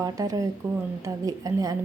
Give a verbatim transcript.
water ఎక్కువ ఉంటుంది అని